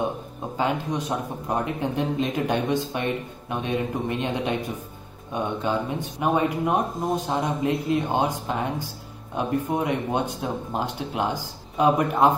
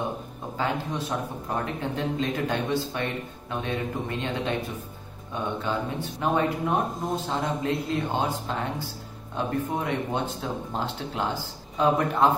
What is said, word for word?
a pantyhose sort of a product, and then later diversified. Now they are into many other types of uh, garments. Now I did not know Sara Blakely or Spanx uh, before I watched the master class, uh, but after